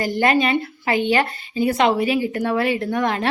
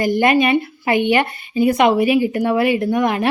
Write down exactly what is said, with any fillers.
എല്ലാം ഞാൻ പയ്യെ എനിക്ക് സൗകര്യം കിട്ടുന്ന പോലെ ഇടുന്നതാണ്.